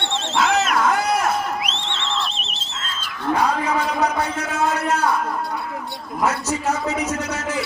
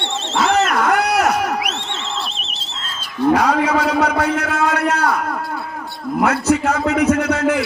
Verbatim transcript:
నాలుగవ నంబర్ బయలుదేరి రావాలయ్యా. మంచి కాంపిటీషన్ ఇదండి.